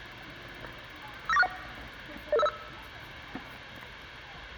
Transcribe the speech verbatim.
(no speech)